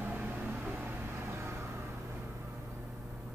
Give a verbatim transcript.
(no speech)